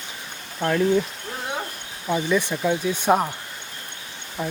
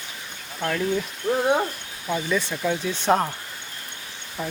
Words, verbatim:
आणि वाजले सकाळचे सहा.